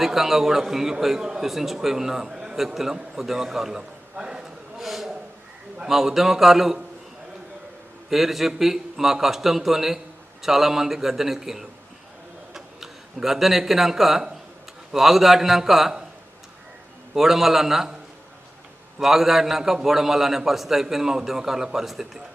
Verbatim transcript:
అధికంగా కూడా కుంగిపోయి కుసించిపోయి ఉన్న వ్యక్తులం ఉద్యమకారులం. మా ఉద్యమకారులు పేరు చెప్పి మా కష్టంతోనే చాలామంది గద్దెనెక్కిండ్రు. గద్దెనెక్కినాక వాగు దాటినాక ఓడమల్లన్న, వాగు దాటినాక బోడమల్ల అనే పరిస్థితి అయిపోయింది మా ఉద్యమకారుల పరిస్థితి.